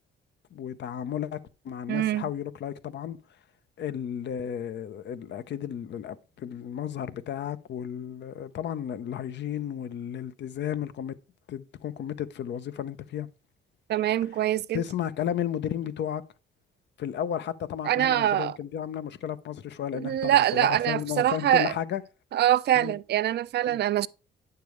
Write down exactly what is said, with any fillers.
وتعاملك مع الناس how you look like طبعا. ال ال اكيد ال- ال- المظهر بتاعك، وطبعا الهيجين والالتزام، الكوميت تكون كوميتد في الوظيفة اللي انت فيها. تمام، كويس جدا. تسمع كلام المديرين بتوعك في الاول حتى. طبعا هنا عندنا انا يمكن دي عامله مشكله في مصر شويه، لان انت طبعا لا لا، السواق انا فاهم، هو فاهم كل بصراحة حاجه. اه مم. فعلا، يعني انا فعلا انا